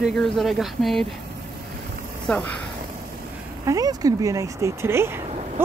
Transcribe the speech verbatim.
diggers that I got made. So I think it's going to be a nice day today.